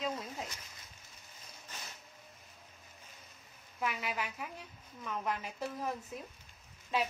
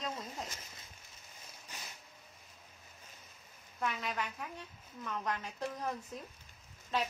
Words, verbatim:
Vô Nguyễn Thị. Vàng này vàng khác nhé. Màu vàng này tươi hơn xíu. Đẹp